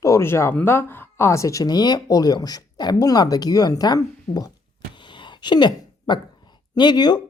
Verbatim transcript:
Doğru cevabım da A seçeneği oluyormuş. Yani bunlardaki yöntem bu. Şimdi bak ne diyor?